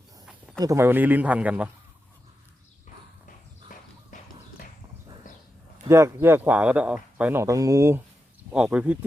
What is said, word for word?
เออทำไมวันนี้ลิ้นพันกันวะแยกแยกขวาก็ได้เอาไปหนองตะงูออกไปพิจิ